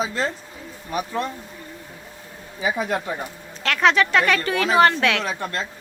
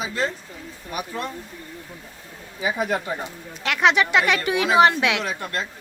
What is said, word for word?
থাকবে মাত্র এক হাজার টাকা। এক হাজার টাকায় টু ইন ওয়ান ব্যাগ। একটা ব্যাগ